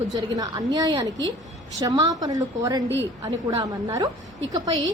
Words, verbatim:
జరిగిన అన్యాయానికి క్షమాపణలు కోరండి అని కూడా అన్నారు. ఇకపై